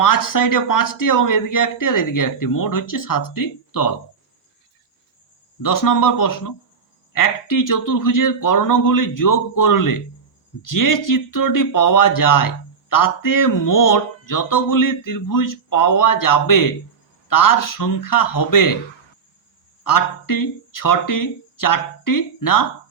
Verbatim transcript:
পাঁচ সাইডে পাঁচটি এবং এদিকে একটি আর এদিকে একটি, মোট হচ্ছে সাতটি তল। দশ নম্বর প্রশ্ন, একটি চতুর্ভুজের কর্ণগুলি যোগ করলে যে চিত্রটি পাওয়া যায় তাতে মোট যতগুলি ত্রিভুজ পাওয়া যাবে তার সংখ্যা হবে আটটি, ছটি, চারটি না